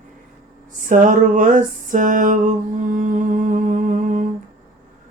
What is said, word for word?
സർവസ്വവും